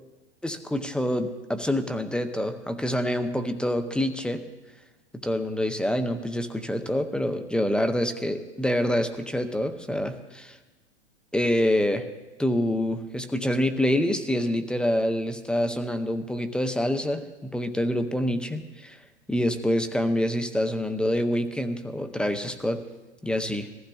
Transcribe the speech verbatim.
Escucho absolutamente de todo, aunque suene un poquito cliché, que todo el mundo dice, ay, no, pues yo escucho de todo, pero yo la verdad es que de verdad escucho de todo. O sea, eh, tú escuchas mi playlist y es literal, está sonando un poquito de salsa, un poquito de grupo Nietzsche, y después cambias y está sonando The Weeknd o Travis Scott, y así.